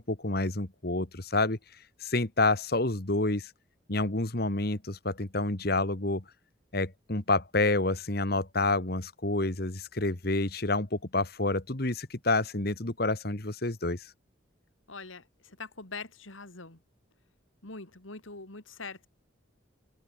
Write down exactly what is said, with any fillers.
pouco mais um com o outro, sabe? Sentar só os dois em alguns momentos para tentar um diálogo é, com papel, assim, anotar algumas coisas, escrever e tirar um pouco para fora tudo isso que tá assim dentro do coração de vocês dois. Olha, você tá coberto de razão. Muito, muito, muito certo.